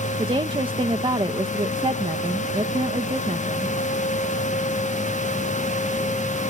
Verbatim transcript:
The dangerous thing about it was that it said nothing, but apparently did nothing.